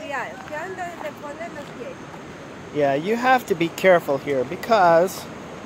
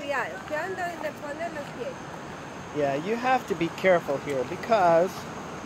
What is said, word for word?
Yeah, ¿qué onda de poner los pies? Yeah, you have to be careful here because